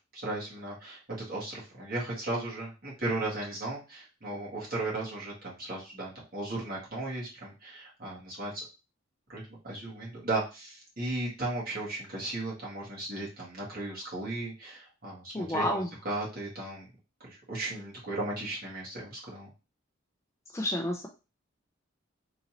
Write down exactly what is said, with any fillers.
Постараюсь именно этот остров ехать сразу же. Ну, первый раз я не знал, но во второй раз уже там сразу, да, там лазурное окно есть прям, а, называется вроде бы Azure Window, да. И там вообще очень красиво, там можно сидеть там на краю скалы, а, смотреть на Вау! закаты, там, короче, очень такое романтичное место, я бы сказал. Слушай, на